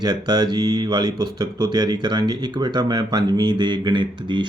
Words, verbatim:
ਜੈਤਾ ਜੀ ਵਾਲੀ ਪੁਸਤਕ ਤੋਂ ਤਿਆਰੀ ਕਰਾਂਗੇ। ਇੱਕ ਬੇਟਾ ਮੈਂ ਪੰਜਵੀਂ ਦੇ ਗਣਿਤ ਦੀ